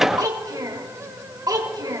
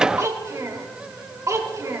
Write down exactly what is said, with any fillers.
Extra. Extra.